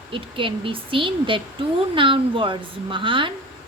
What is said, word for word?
It can be seen that two noun words, Mahan